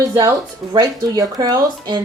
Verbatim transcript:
Results right through your curls and